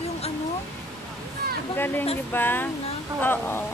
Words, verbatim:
Yung ano? Galing, di ba? Oo.